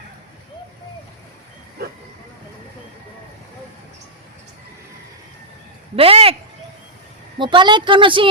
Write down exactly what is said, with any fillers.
Bek! Mupalit ko no siya.